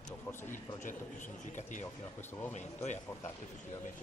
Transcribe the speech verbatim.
forse il progetto più significativo fino a questo momento e ha portato effettivamente